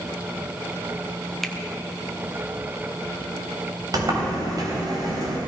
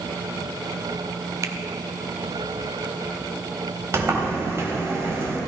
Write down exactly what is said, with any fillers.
(no speech)